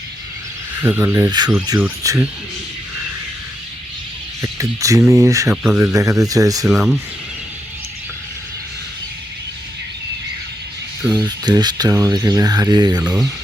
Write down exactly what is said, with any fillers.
সকালের সূর্য উঠছে। একটা জিনিস আপনাদের দেখাতে চাইছিলাম, তো জিনিসটা আমার এখানে হারিয়ে গেল।